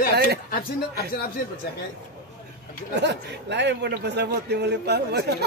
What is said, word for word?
Absent, absent, absent. Lain mo na pasabot, di mo lipa.